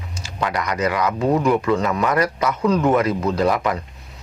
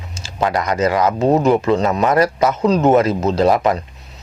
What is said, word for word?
pada hari Rabu dua puluh enam Maret tahun dua ribu delapan.